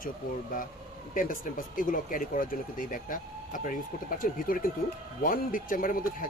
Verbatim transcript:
চোপড় বা tempus tempus এগুলো ক্যারি করার জন্য কিন্তু এই ব্যাগটা আপনারা ইউজ করতে পারছেন। ভিতরে কিন্তু ওয়ান বিগ চেম্বারের মধ্যে থাকে